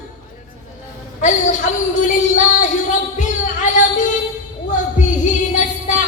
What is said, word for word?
Alhamdulillahi Rabbil Alamin wa bihi nasta'in.